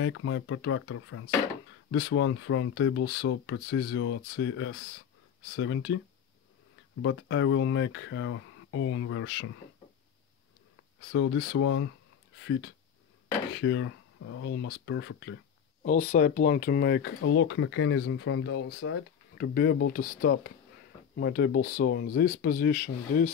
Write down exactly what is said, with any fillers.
Make my protractor fence. This one from Table Saw Precisio C S seventy, but I will make our own version. So this one fit here almost perfectly. Also I plan to make a lock mechanism from the inside to be able to stop my table saw in this position, this